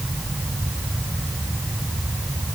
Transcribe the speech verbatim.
(no speech)